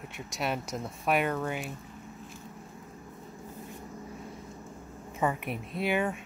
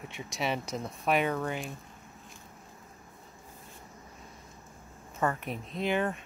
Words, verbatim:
Put your tent in the fire ring. Parking here.